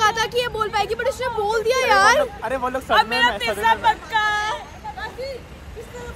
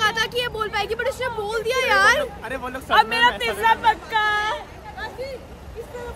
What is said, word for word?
था कि ये बोल पाएगी बट उसने बोल दिया यार। अरे वो लोग सदमे में